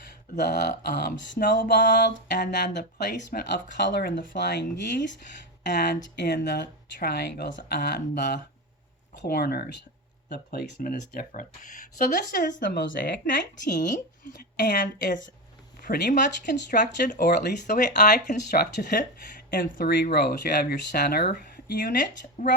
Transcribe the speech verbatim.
the um, snowball, and then the placement of color in the flying geese and in the triangles on the corners. The placement is different. So this is the Mosaic nineteen, and it's pretty much constructed, or at least the way I constructed it, in three rows. You have your center unit row,